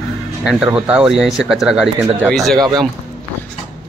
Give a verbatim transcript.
Enter होता है और यहीं से कचरा गाड़ी के अंदर जाता है। इस जगह पे हम